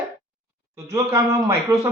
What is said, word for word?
तो जो काम हम माइक्रोसॉफ्ट